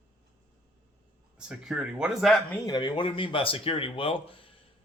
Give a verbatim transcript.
Security. What does that mean? I mean, what do you mean by security? Well,